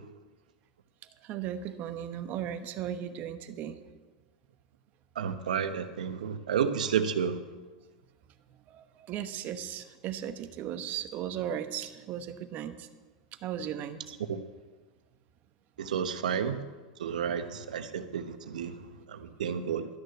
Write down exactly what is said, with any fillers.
Hello, good morning. I'm all right. How are you doing today? I'm fine, I think. I hope you slept well. Yes, yes, yes, I did. It was it was all right. It was a good night. How was your night? Oh, it was fine. It was right. I slept early today, and we thank God.